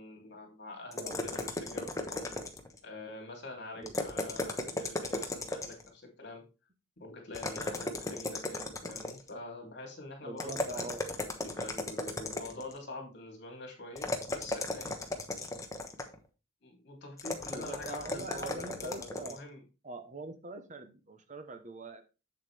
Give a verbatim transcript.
مع مع أهله وكده نفس الجو. آآ مثلًا عارف بقى مثلًا أهلك نفس الكلام، ممكن تلاقي إن أهلك محتاجينك إنك تفهمهم، فباحس إن إحنا برضه بالضبط آه. بيبقى الموضوع ده صعب بالنسبة لنا شوية، بس إحنا إيه م متفقين كلنا على حاجة هو واحدة هو اللي هو المشكلة مش فارق مهم. آه، هو مش قرار فردي، هو مش قرار فردي، هو